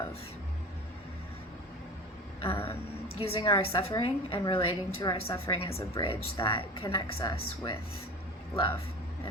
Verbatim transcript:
of um, using our suffering and relating to our suffering as a bridge that connects us with love.